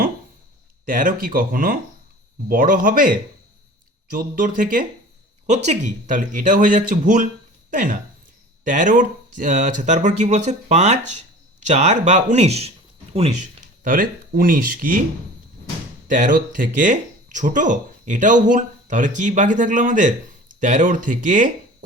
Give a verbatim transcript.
তেরো কি কখনো বড় হবে চোদ্দোর থেকে? হচ্ছে কি? তাহলে এটা হয়ে যাচ্ছে ভুল, তাই না? তেরোর আচ্ছা তারপর কি বলছে? পাঁচ চার বা উনিশ, উনিশ। তাহলে উনিশ কি তেরোর থেকে ছোট? এটাও ভুল। তাহলে কি বাকি থাকলো আমাদের? তেরোর থেকে